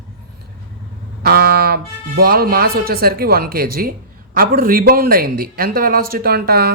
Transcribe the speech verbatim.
Ball mass వచ్చేసరికి one KG. అప్పుడు rebound అయింది ఎంత వెలాసిటీతో అంట